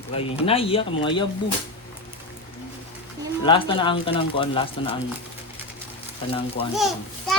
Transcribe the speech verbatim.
Kaya hinaya ka mga yabo. Last na ang kanang kuan, last na ang kanang kuan.